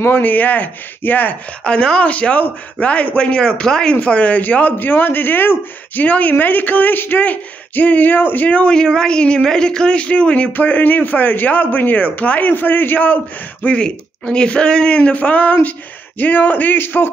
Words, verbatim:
money, yeah, yeah. And also, right, when you're applying for a job, do you know what to do? Do you know your medical history? Do you, you know, do you know when you're writing your medical history, when you're putting in for a job, when you're applying for a job, with it, and you're filling in the forms, do you know what these fuck